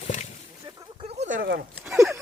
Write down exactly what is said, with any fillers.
그러고 내려가노.